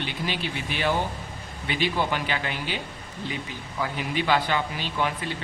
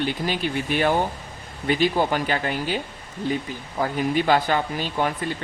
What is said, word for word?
लिखने की विधियाँ विधि को अपन क्या कहेंगे, लिपि। और हिंदी भाषा अपनी कौन सी लिपि